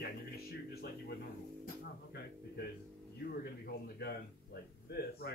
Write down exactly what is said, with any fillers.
Yeah, and you're going to shoot just like you would normal. Oh, okay. Because you are going to be holding the gun like this. Right.